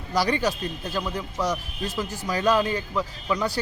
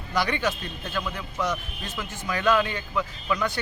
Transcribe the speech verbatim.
नागरिक असतील, त्याच्यामध्ये प वीस पंचवीस महिला आणि एक पन्नास